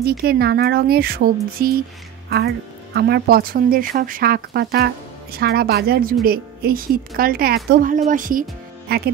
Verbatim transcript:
দিকে নানা রঙের সবজি আর আমার পছন্দের সব শাক পাতা সারা বাজার জুড়ে এই শীতকালটা এত ভালোবাসি। একে